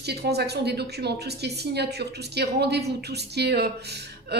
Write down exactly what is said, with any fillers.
ce qui est transaction des documents, tout ce qui est signature, tout ce qui est rendez-vous, tout ce qui est euh,